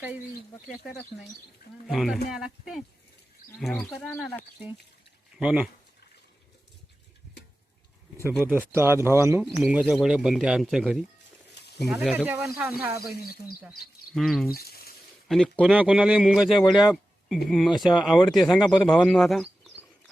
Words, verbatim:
काही बकऱ्या करत नाही, लवकर न्यावं लागते, लवकर आणावं लागते. हो ना. जबरदस्त. आज भावांनो मुंगाच्या वड्या बनते आमच्या घरी. जेवण खाऊन भावा बहिणीने तुमचा. हम्म. आणि कोणा कोणाला मुंगाच्या वड्या अशा आवडते सांगा बरं भावांनो. आता